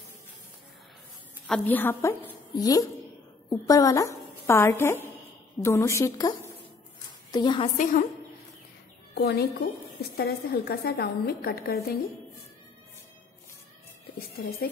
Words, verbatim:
अब यहाँ पर ये ऊपर वाला पार्ट है दोनों शीट का, तो यहाँ से हम कोने को इस तरह से हल्का सा राउंड में कट कर देंगे। तो इस तरह से